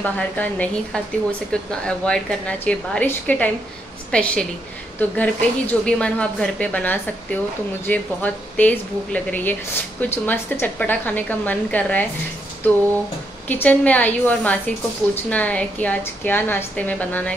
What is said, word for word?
बाहर का नहीं खाती, हो सके उतना अवॉइड करना चाहिए बारिश के टाइम स्पेशली। तो घर पे ही जो भी मन हो आप घर पे बना सकते हो। तो मुझे बहुत तेज़ भूख लग रही है, कुछ मस्त चटपटा खाने का मन कर रहा है। तो किचन में आई हूँ और मासी को पूछना है कि आज क्या नाश्ते में बनाना है।